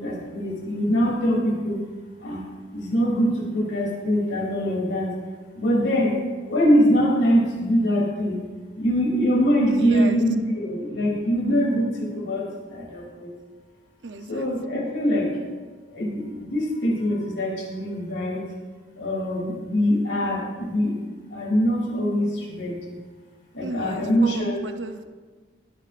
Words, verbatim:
procrastinate. You will now tell people, ah, it's not good to procrastinate and all of that. But then when it's now time to do that thing, you your mind is not even Yes. there. Like you don't even think about it at that point. So Exactly. I feel like eh, this statement is actually right. Um, we are we are not always ready. Like our Yes. For, emotions. for those.